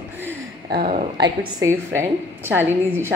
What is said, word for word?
uh, I could say friend, Shalini ji.